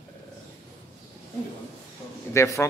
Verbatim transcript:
They're from